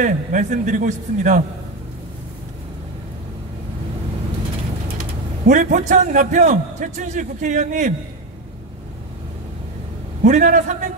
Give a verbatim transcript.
네, 말씀드리고 싶습니다. 우리 포천 가평 최춘식 국회의원님, 우리나라 삼백